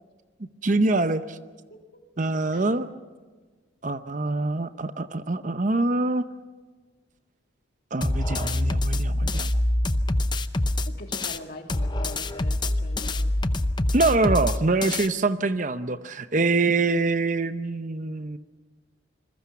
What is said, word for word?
Geniale. Ah, ah, ah, ah, ah, ah, ah. Ah, vediamo, vediamo, vediamo, vediamo. Perché giocare l'iPhone mentre faccio il... No, no, no, non ci sto impegnando. Ehm,